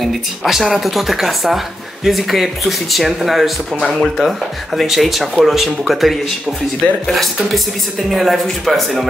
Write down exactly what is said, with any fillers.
Așa arată toată casa. Eu zic că e suficient, n-are să pun mai multă. Avem și aici, acolo, și în bucătărie, și pe frigider. Îl așteptăm pe Sebi să termine live-ul și după aia să-i luăm